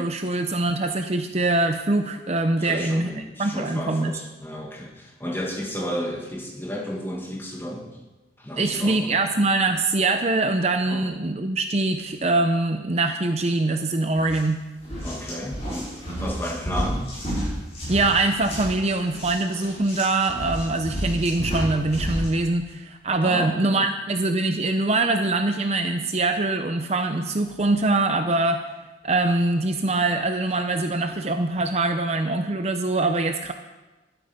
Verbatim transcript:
schuld, sondern tatsächlich der Flug, ähm, der in Frankfurt angekommen ist. Ja, okay. Und jetzt fliegst du aber fliegst du direkt und wohin fliegst du dann? Nach ich fliege erstmal nach Seattle und dann Umstieg ähm, nach Eugene, das ist in Oregon. Okay. Und was war dein Plan? Ja, einfach Familie und Freunde besuchen da. Ähm, also ich kenne die Gegend schon, da bin ich schon gewesen. Aber normalerweise bin ich, normalerweise lande ich immer in Seattle und fahre mit dem Zug runter, aber ähm, diesmal, also normalerweise übernachte ich auch ein paar Tage bei meinem Onkel oder so, aber jetzt